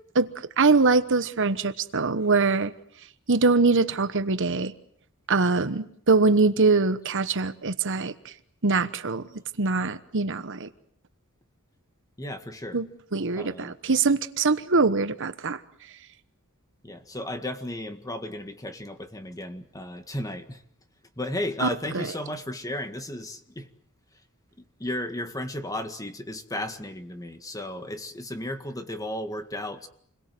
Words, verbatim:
a g- I like those friendships though, where you don't need to talk every day. Um, but when you do catch up, it's like natural. It's not, you know, like Yeah, for sure. weird Uh, about some some people are weird about that. yeah, so I definitely am probably going to be catching up with him again uh, tonight. But hey, uh, Oh, thank you so good. much for sharing. This is your your friendship odyssey to, is fascinating to me. So it's it's a miracle that they've all worked out